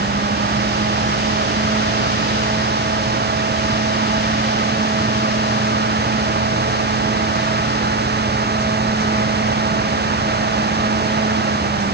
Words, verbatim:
(no speech)